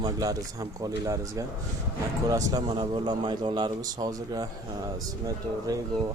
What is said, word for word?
Ko'maklaringizga, hamkorliklaringizga ko'rasizlar. Mana bu maydonlarimiz hozirga Smith, Rego